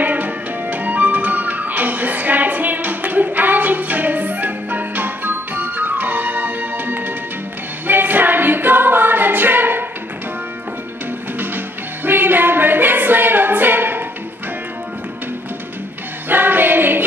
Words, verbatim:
and described him with adjectives. Next time you go on a trip, remember this little tip. The minute